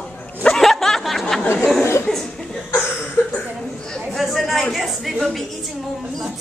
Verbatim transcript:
And I guess we will be eating more meat.